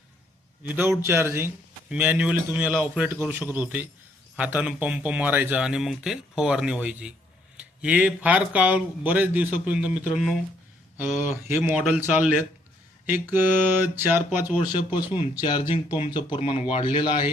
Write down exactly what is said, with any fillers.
Without charging manually तुम्ही याला operate करू शकत होते. हातानं पंप मारायचा आणि मग ते फवारणी व्हायची. हे फार काळ बरेच दिवसापर्यंत मित्रांनो हे मॉडेल चाललेत. एक चार पाच वर्षापासून चार्जिंग पंपचं प्रमाण वाढलेलं आहे.